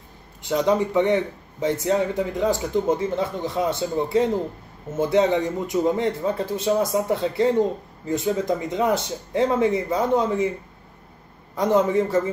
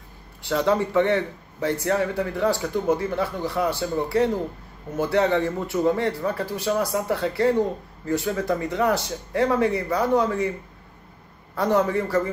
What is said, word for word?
כשאדם מתפלל ביציאה מבית המדרש, כתוב מודים אנחנו לך השם אלוקינו, הוא מודה על הלימוד שהוא לומד, ומה כתוב שם? שמת חלקנו מיושבי בית המדרש, הם המילים ואנו המילים. אנו המילים מקבלים